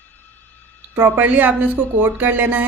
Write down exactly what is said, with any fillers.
Properly आपने उसको coat कर लेना है।